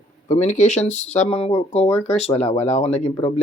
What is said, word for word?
Communications sa mga co-workers, wala. Wala akong naging problema.